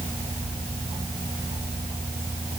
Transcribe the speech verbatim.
(no speech)